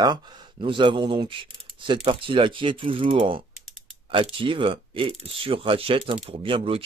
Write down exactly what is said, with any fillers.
Voilà. Nous avons donc cette partie-là qui est toujours active et sur Ratchet hein, pour bien bloquer